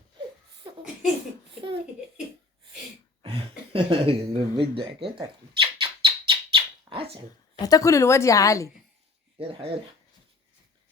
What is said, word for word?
الفيديو حكايتك عسل. هتاكل الواد يا علي. الحق الحق